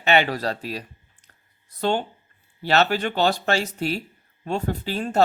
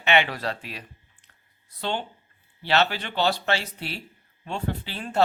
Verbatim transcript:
Add हो जाती है। सो so, यहाँ पे जो कॉस्ट प्राइस थी वो फिफ्टीन